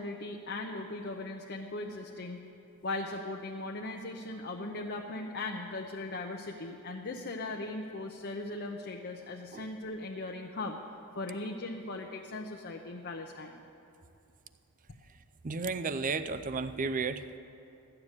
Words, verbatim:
prosperity and local governance can coexisting while supporting modernization, urban development, and cultural diversity. And this era reinforced Jerusalem's status as a central, enduring hub for religion, politics, and society in Palestine. During the late Ottoman period,